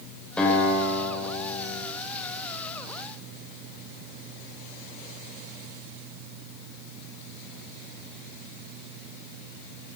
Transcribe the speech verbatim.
(no speech)